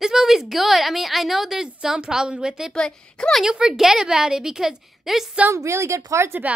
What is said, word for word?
This movie's good. I mean, I know there's some problems with it, but come on, you'll forget about it because there's some really good parts about it.